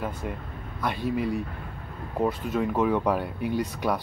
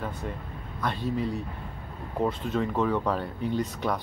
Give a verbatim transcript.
আছে আহি মেলি কোর্সটো জয়েন কৰিব পাৰে ইংলিছ ক্লাছ